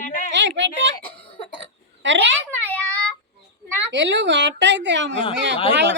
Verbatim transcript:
అరే ఎల్లు అట్ట అయితే